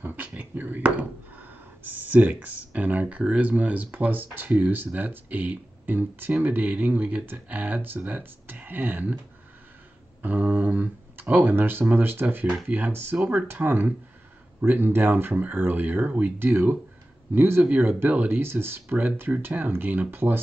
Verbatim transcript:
Okay, here we go. Six, and our charisma is plus two, so that's eight. Intimidating, we get to add, so that's ten. Um, oh, and there's some other stuff here. If you have Silver Tongue written down from earlier, we do. News of your abilities is spread through town. Gain a plus